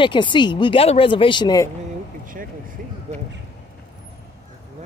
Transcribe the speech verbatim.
Check and see. We got a reservation at. I mean, we can check and see, but.